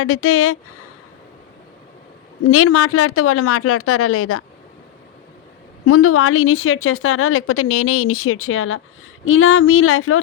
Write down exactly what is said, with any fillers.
మాట్లాడితే నేను మాట్లాడితే వాళ్ళు మాట్లాడతారా లేదా, ముందు వాళ్ళు ఇనిషియేట్ చేస్తారా లేకపోతే నేనే ఇనిషియేట్ చేయాలా, ఇలా మీ లైఫ్లో